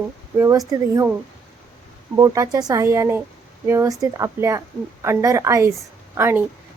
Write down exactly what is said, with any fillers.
व्यवस्थित घेऊन बोटाच्या साहाय्याने व्यवस्थित आपल्या अंडर आईज आणि